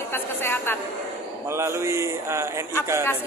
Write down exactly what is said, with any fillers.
fasilitas kesehatan melalui uh, N I K aplikasi